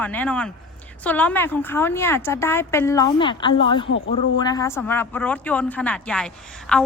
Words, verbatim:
แน่นอนส่วนล้อแม็กของเขาเนี่ยจะได้เป็นล้อแม็กอลลอยหกรูนะคะสำหรับรถยนต์ขนาดใหญ่เอา